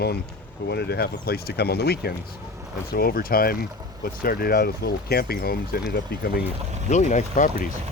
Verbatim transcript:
who wanted to have a place to come on the weekends. And so over time, what started out as little camping homes ended up becoming really nice properties.